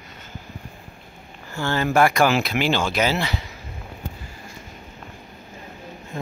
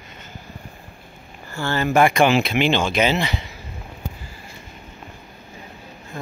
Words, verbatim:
I'm back on Camino again.